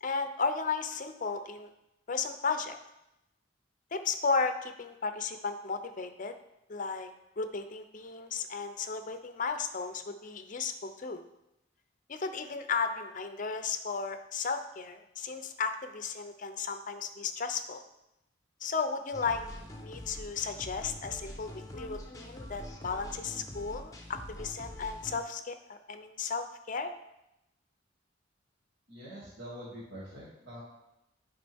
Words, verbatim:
and organize simple in person project. Tips for keeping participants motivated, like rotating themes and celebrating milestones, would be useful too. You could even add reminders for self care since activism can sometimes be stressful. So, would you like me to suggest a simple weekly routine that balances school, activism, and self care? I mean, self care.